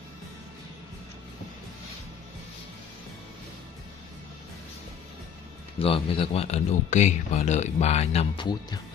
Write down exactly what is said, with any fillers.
Rồi bây giờ các bạn ấn OK và đợi ba năm phút nhé.